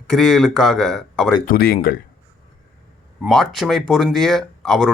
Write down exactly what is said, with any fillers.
கிரியைகளுக்காக அவரை துதியுங்கள். மாட்சிமை பொருந்திய அவருடைய